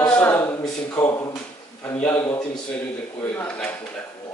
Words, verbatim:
Sada, mislim, kao, pa ni ja nego otim sve ljude koje neku, neku